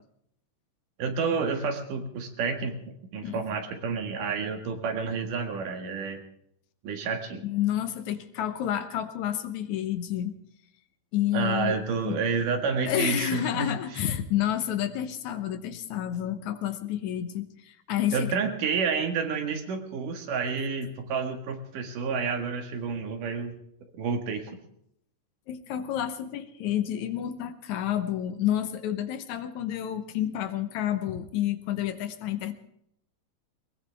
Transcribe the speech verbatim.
Eu, tô, eu faço tudo curso técnico, informática também. Aí eu tô pagando redes agora. Aí é bem chatinho. Nossa, tem que calcular, calcular sobre rede. Ah, E eu tô. É exatamente isso. Nossa, eu detestava, eu detestava calcular sobre rede. Aí Eu chega. tranquei ainda no início do curso, aí por causa do professor, aí agora chegou um novo, aí eu voltei. Tem que calcular sobre rede e montar cabo. Nossa, eu detestava quando eu crimpava um cabo e quando eu ia testar a internet.